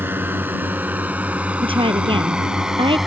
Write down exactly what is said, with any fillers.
I'll try it again. Alright,